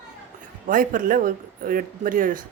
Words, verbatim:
வாய்ப்பரில் ஒரு இது மாதிரி